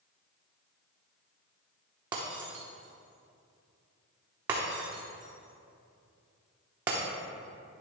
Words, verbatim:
(no speech)